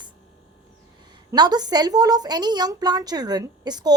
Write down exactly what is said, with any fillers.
Now, the cell wall of any young plant children is called